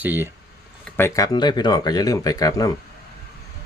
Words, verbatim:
สี่ไปกลับได้พี่น้องก็อย่าลืมไปกลับน้ำ